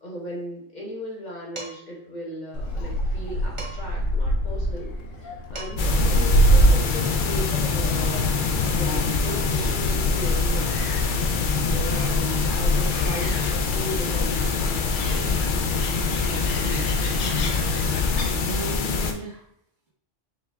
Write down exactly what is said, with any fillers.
Uh, when animal vanish, it will uh, like feel abstract, not personal. And sometimes uh, in this case of uh, the association with the animals, and I would find meaning in that. And